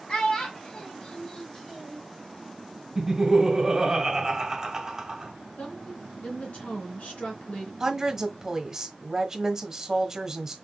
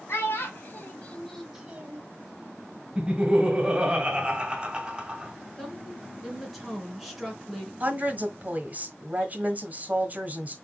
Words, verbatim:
I actually need to. Then the tone struck Lady. Hundreds of police, regiments of soldiers, and